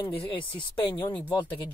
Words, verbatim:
si spegne ogni volta che